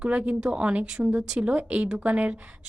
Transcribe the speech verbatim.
গুলো কিন্তু অনেক সুন্দর ছিল। এই দোকানের